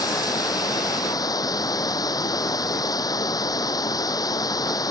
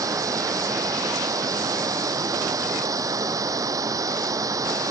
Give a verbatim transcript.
(no speech)